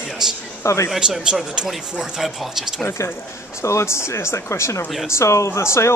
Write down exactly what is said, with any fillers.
Yes. Of April. Actually, I'm sorry, the twenty-fourth. I apologize. twenty-fourth. Okay. So let's ask that question over again. Yeah. So the sale